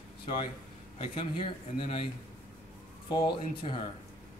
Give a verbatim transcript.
So I, I come here and then I fall into her.